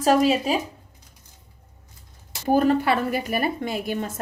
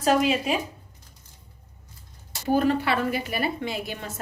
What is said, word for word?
चव येते. पूर्ण फाडून घेतलेला मॅगी मसाला